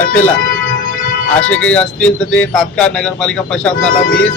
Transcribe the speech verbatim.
असेल असे काही असतील तर ते तात्काळ नगरपालिका प्रशासनाला वीस